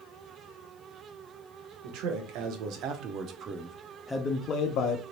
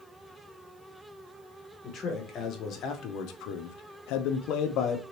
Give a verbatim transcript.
The trick, as was afterwards proved, had been played by